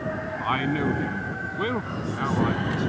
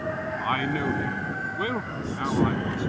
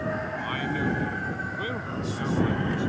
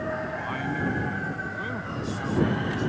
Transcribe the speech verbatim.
I know him. Well, now I must